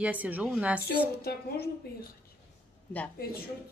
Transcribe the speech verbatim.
Я сижу у нас... Все, вот так можно поехать? Да.